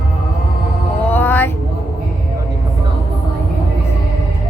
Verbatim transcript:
โอ้ย